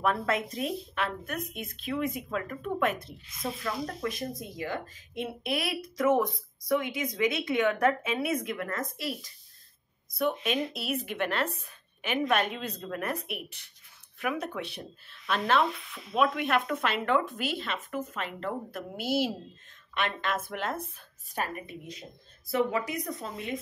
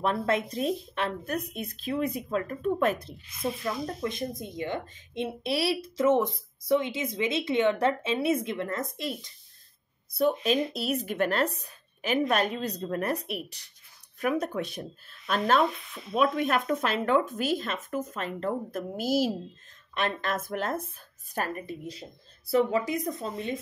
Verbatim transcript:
one by three, and this is Q is equal to two by three. So from the question see here, in eight throws, so it is very clear that N is given as eight. So N is given as, N value is given as eight from the question. And now what we have to find out? We have to find out the mean and as well as standard deviation. So what is the formula